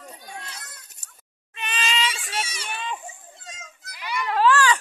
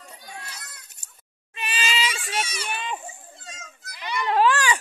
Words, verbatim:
friends देखिए